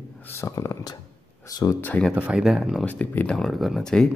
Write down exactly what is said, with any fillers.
सक्नुहुन्छ। सो छैन त फाइदा, नमस्ते पे डाउनलोड गर्न चाहिँ